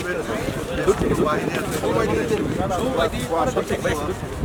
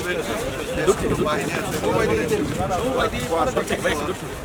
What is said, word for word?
দুধ থেকে বাহিনী আছে